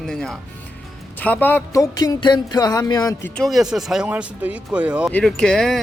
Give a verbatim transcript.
있느냐. 차박 도킹 텐트 하면 뒤쪽에서 사용할 수도 있고요. 이렇게